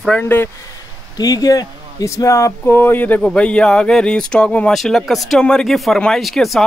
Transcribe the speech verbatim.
Friend है, ठीक है। इसमें आपको ये देखो भाई ये आ गए रीस्टॉक में माशाल्लाह कस्टमर की फरमाइश के साथ।